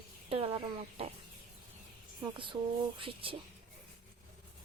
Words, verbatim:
red colour മുട്ട നമുക്ക് സൂക്ഷിച്ച്